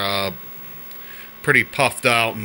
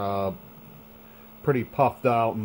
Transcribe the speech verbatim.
uh, pretty puffed out.